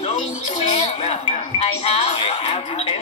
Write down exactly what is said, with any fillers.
I have